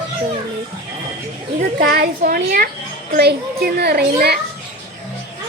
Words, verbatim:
ഇത് കാലിഫോർണിയ ക്ലൈറ്റ് എന്ന് പറയുന്ന